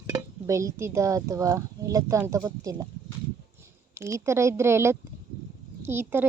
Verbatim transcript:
ಬೆಳ್ತಿದ ಅಥವಾ ಎಳತ ಅಂತ ಗೊತ್ತಿಲ್ಲ. ಈ ಥರ ಇದ್ದರೆ ಎಳತ್ ಈ ಥರ